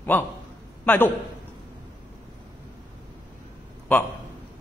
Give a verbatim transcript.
哇，脉动，哇。